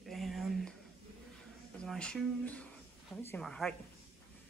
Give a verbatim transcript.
And those are my shoes. Let me see my height.